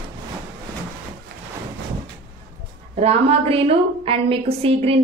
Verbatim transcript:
Rama green and మీకు sea green